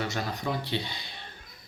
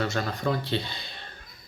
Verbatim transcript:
Вже на фронті,